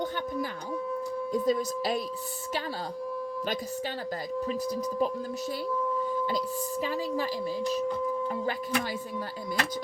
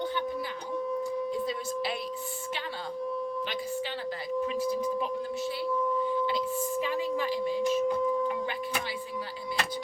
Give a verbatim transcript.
What will happen now is there is a scanner, like a scanner bed, printed into the bottom of the machine, and it's scanning that image and recognising that image.